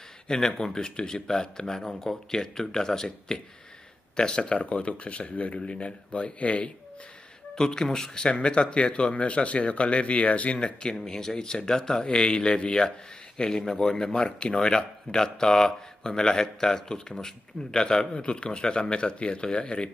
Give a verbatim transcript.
ennen kuin pystyisi päättämään, onko tietty datasetti tässä tarkoituksessa hyödyllinen vai ei. Tutkimuksen metatieto on myös asia, joka leviää sinnekin, mihin se itse data ei leviä. Eli me voimme markkinoida dataa, voimme lähettää tutkimusdata, tutkimusdatan metatietoja eri